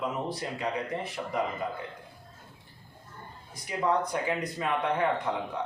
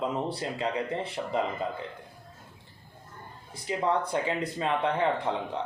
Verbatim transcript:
बनहु से हम क्या कहते हैं, शब्दालंकार कहते हैं। इसके बाद सेकंड इसमें आता है अर्थालंकार।